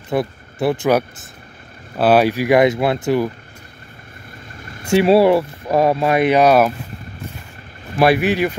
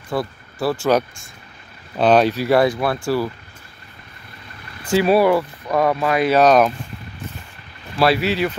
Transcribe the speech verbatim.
tow, tow trucks. Uh, if you guys want to see more of uh, my uh, my video